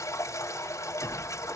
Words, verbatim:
(no speech)